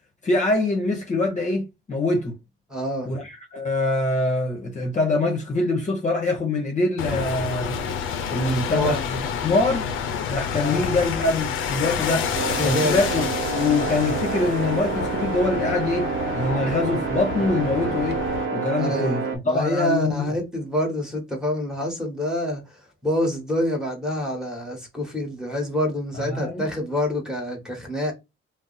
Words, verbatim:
في عيل مسك الواد ده ايه موته. اه وراح آه بتاع ده مايكل سكوفيلد بالصدفه راح ياخد من ايديه ال- بتاع ده اه المسمار. راح كان مين جاي بقى الواد ده تمام. مسكه، وكان يفتكر ان مايكل سكوفيلد هو اللي قاعد ايه ينغزه في بطنه ويموته ايه والكلام ده كله. ايوه، ما طبعا قال له هي حتة برضه سوء التفاهم اللي حصل ده بوظ الدنيا بعدها على سكوفيلد، بحيث برضه من ساعتها آه، اتاخد برضه ك... كخناق.